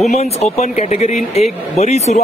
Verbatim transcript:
women's open कॅटेगरीन एक बरी सुरवात